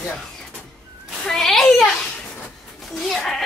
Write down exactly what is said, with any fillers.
Yeah. Hey! Yeah.